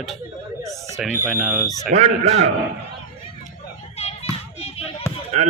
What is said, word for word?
Semi-final. One round.